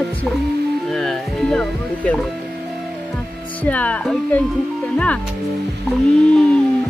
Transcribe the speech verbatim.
আচ্ছা হ্যাঁ এই বুকের মধ্যে আচ্ছা ওইটাই হুকটা না হুম